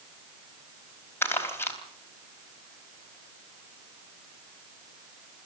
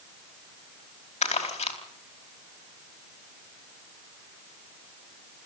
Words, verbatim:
(no speech)